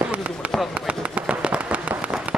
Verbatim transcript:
Тоже думаю, сразу пойдет.